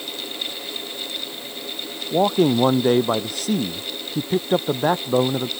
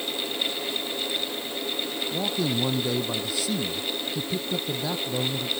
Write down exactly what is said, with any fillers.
Walking one day by the sea, he picked up the backbone of a